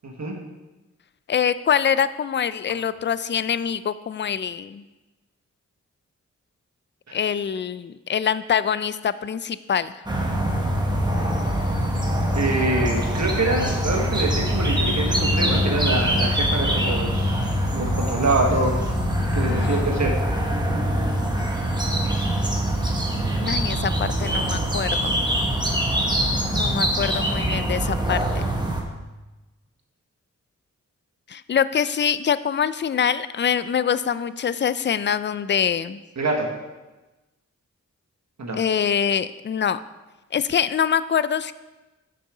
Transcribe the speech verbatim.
Eh, ¿cuál era como el, el otro así enemigo, como el, el, el antagonista principal? Eh, creo que era algo que le decía como la inteligencia suprema, que era la, la jefa que como los, los controlaba a todos, que les decía qué hacer. Ay, esa parte no me acuerdo. No me acuerdo muy bien de esa parte. Lo que sí, ya como al final, me, me gusta mucho esa escena donde, El gato, ¿o no? eh, no, es que no me acuerdo